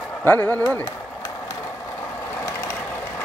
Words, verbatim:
Dale, dale, dale.